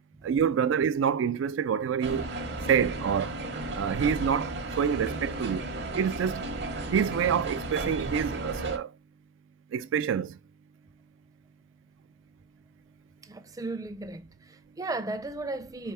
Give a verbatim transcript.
Uh, your brother is not interested whatever you said, or uh, he is not showing respect to you. It's just his way of expressing his uh, s- uh, expressions. Absolutely correct. Yeah, that is what I feel.